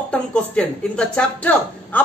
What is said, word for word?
important question in the chapter